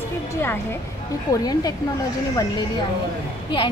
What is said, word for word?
Script जी आहे ही Korean टेक्नॉलॉजीने बनलेली आहे. ही